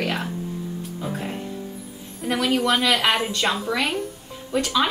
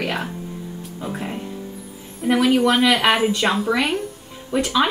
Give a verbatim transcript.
Yeah, okay. And then when you want to add a jump ring, which honestly